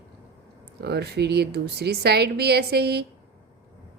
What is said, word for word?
और फिर ये दूसरी साइड भी ऐसे ही।